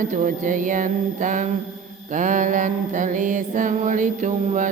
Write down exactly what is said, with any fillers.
ทุจยันตังกาลันทะเลสังวริตุงวะ